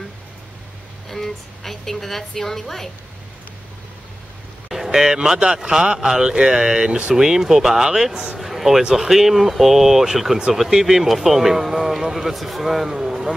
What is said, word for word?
and I think that that's the only way. מה דעתך על נישואים פה בארץ, או אזרחים, או של קונסרבטיבים, רפורמים? לא, לא, לא בבית ספרנו.